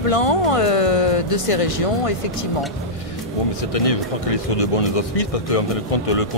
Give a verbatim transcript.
Plan euh, de ces régions, effectivement. Bon, mais cette année, je crois que les sauts de bonne doivent suivre parce qu'on a le compte, le compte